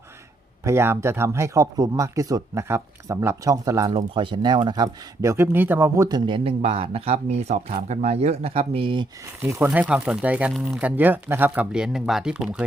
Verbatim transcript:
พยายามจะทำให้ครอบคลุมมากที่สุดนะครับสำหรับช่องสลานลมคอย Channel นะครับเดี๋ยวคลิปนี้จะมาพูดถึงเหรียญหนึ่งบาทนะครับมีสอบถามกันมาเยอะนะครับมีมีคนให้ความสนใจกันกันเยอะนะครับกับเหรียญหนึ่งบาทที่ผมเคย